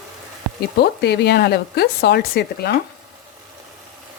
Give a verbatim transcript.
இப்போது தேவையான அளவுக்கு சால்ட் சேர்த்துக்கலாம்.